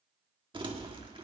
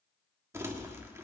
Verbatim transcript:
(no speech)